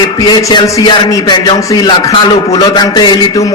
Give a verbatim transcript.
P H L C R ni pek jong si lakha lu pulo tang te eli tu